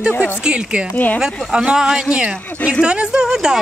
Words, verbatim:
Ти хоч скільки? Ні. А, ну, а ні, ніхто не здогадав.